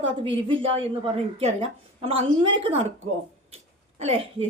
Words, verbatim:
അത് വിരിവില്ല എന്ന് പറഞ്ഞാൽ എനിക്കറിയില്ല. നമ്മൾ അങ്ങനെയൊക്കെ നടക്കുമോ അല്ലേ?